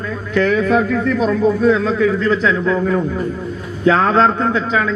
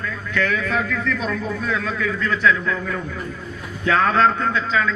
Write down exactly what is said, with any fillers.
K S R T C പുറമ്പോക്ക് എന്നൊക്കെ എഴുതി വെച്ച അനുഭവങ്ങളുണ്ട്. യാഥാർത്ഥ്യം തെറ്റാണെങ്കിൽ